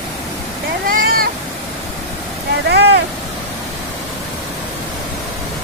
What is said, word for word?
Bebé, bebé.